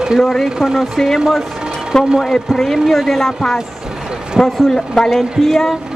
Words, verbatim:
Lo reconocemos como el Premio de la Paz por su valentía